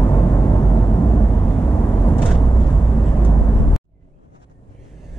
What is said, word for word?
(no speech)